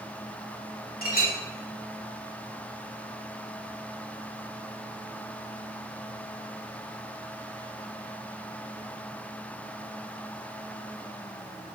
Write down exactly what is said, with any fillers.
(no speech)